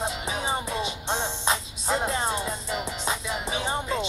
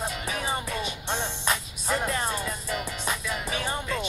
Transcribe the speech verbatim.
Be humble. Sit down. Be humble.